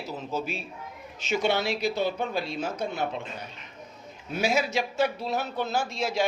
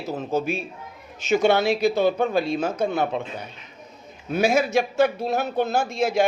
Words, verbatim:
तो उनको भी शुक्राने के तौर पर वलीमा करना पड़ता है। मेहर जब तक दुल्हन को न दिया जाए